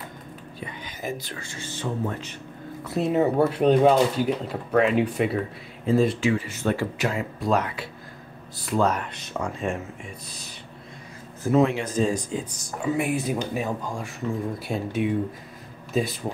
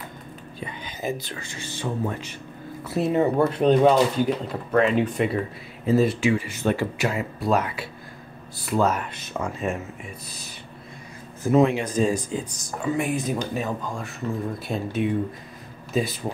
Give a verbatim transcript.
your heads are just so much cleaner. It works really well if you get like a brand new figure and this dude has like a giant black slash on him. It's as annoying as it is, it's amazing what nail polish remover can do. This one